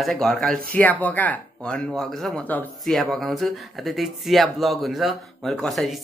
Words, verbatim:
चाहिँ घरकाल चिया पका भन्नुभएको छ। म चाहिँ अब चिया पकाउँछु। त्यही चिया ब्लग हुन्छ। मैले कसरी